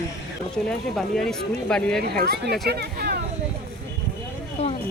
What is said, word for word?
চলে আসবে বালিয়াড়ি school, বালিয়াড়ি high school আছে।